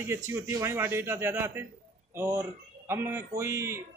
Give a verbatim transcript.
अच्छी होती है, वहीं बायोडाटा ज़्यादा आते हैं। और हम कोई